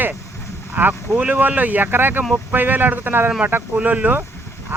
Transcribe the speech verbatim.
ఆ కూలి వాళ్ళు ఎకరాకి ముప్పై వేలు అడుగుతున్నారనమాట కూలోళ్ళు.